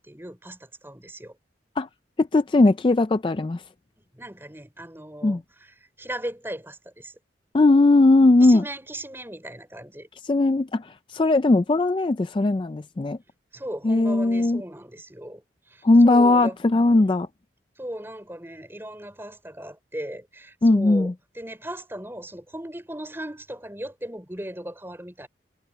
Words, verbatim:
っていうパスタ使うんですよ。あ、フェットチーネ聞いたことあります。なんかね、あのうん。平べったいパスタです。うんうきしんうんうん。めん、きしめんみたいな感じ。きつめみたい。あ、それ、でもボロネーゼそれなんですね。そう、へ本場はね、そえ。うなんですよ。本場そうだ、は違うんだ。そう、なんかね、いろんなパスタがあって、うんうん。そう。でね、パスタのその小麦粉の産地とかによってもグレードが変わるみたい。